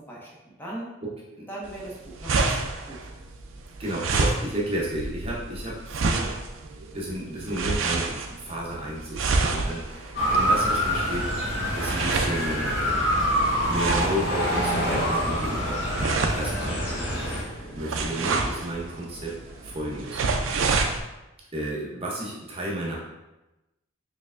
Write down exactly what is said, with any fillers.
vorbeischicken. Dann, okay. dann wäre das gut. Genau, ich erkläre es dir. Ich habe, ich hab, das ist eine Phase eins. Wenn das nicht versteht, das ist ein bisschen mehr Rohbau und so weiter. Ich möchte mir das mein Konzept folgendes. Äh, was ich Teil meiner